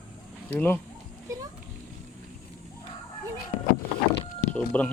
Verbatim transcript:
Yun o. Sobrang